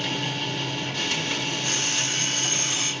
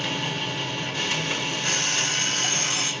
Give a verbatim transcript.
(no speech)